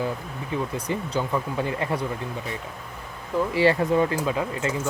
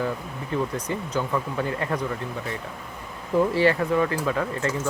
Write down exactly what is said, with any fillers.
বিক্রি করতেছি জংফা কোম্পানির এক হাজার ওয়াট ইনভার্টার। এটা তো এই এক হাজার ওয়াট ইনভার্টার এটা কিন্তু